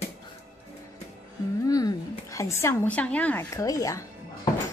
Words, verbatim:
嗯，很像模像样啊，可以啊。